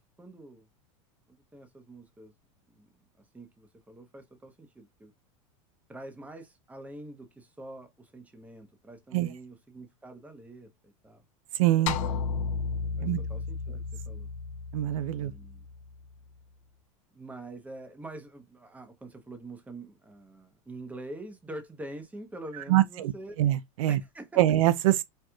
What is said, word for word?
Quando, quando tem essas músicas assim que você falou, faz total sentido, porque traz mais além do que só o sentimento, traz É. também o significado da letra e tal. Sim. É Faz muito total sentido o que você gostoso. falou. É maravilhoso. E mas, eh, mas a quando você falou de música, ah, em inglês, Dirty Dancing, pelo Ah, menos sim. você É, é. É, essas